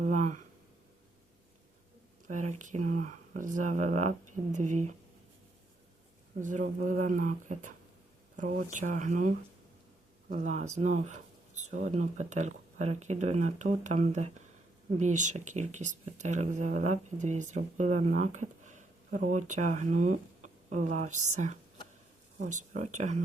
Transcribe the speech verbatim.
два. Перекинула, завела під дві. Зробила накид. Протягнула. Знов цю одну петельку перекидую на ту, там, де більша кількість петелек, завела під дві, зробила накид, протягнула все. Ось протягнула.